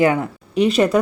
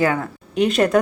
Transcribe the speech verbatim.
യാണ് ഈ ക്ഷേത്ര